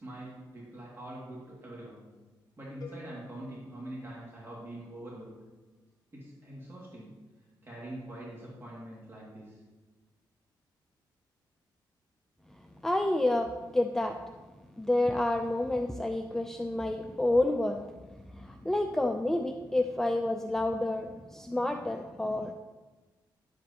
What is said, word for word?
smile, reply, all good to everyone. But inside, I'm counting how many times I have been overlooked. It's exhausting carrying quiet disappointment like this. I uh, get that. There are moments I question my own worth. Like uh, maybe if I was louder, smarter, or